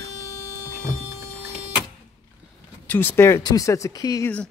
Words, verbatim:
Two spare, two sets of keys,